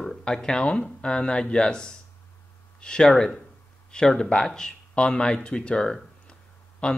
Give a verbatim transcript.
account and I just share it, share the badge on my Twitter, on